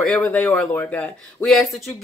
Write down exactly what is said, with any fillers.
wherever they are, Lord God. We ask that you